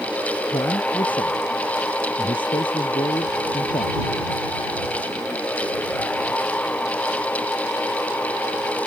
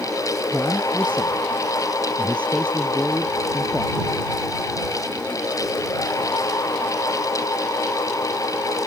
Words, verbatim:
Time was silent, and his face was grave and thoughtful.